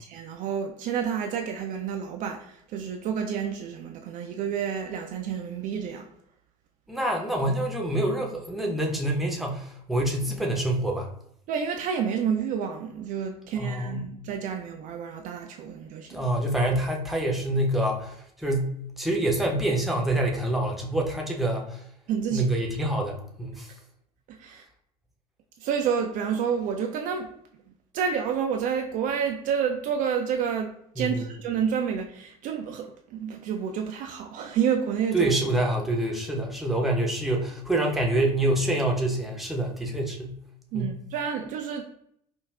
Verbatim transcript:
钱，然后现在他还在给他原来的老板就是做个兼职什么的，可能一个月两三千人民币这样。那那完全就没有任何，那能只能勉强维持基本的生活吧。对，因为他也没什么欲望，就天天在家里面玩一玩，然后打打球什么就行。哦、嗯，就反正他他也是那个，就是其实也算变相在家里啃老了，只不过他这个那个也挺好的，嗯。所以说，比方说，我就跟他在聊说，我在国外这做个这个兼职就能赚美元，就很就我就不太好，因为国内对是不太好，对对是的，是的，我感觉是有会让感觉你有炫耀之嫌，是的，的确是。嗯，虽然就是